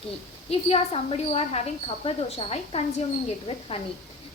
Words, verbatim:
If you are somebody who are having kapha dosha, consuming it with honey.